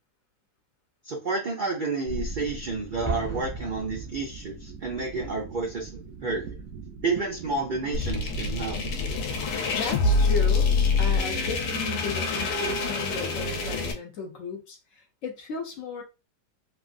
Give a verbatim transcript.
Supporting organizations that are working on these issues and making our voices heard. Even small donations can help. That's true. I've been to the conversation with those environmental groups. It feels more